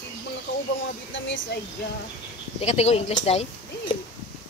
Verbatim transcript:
Mga kaubang mga Vietnamese ay... Uh... Di ka tigo English, day? Di.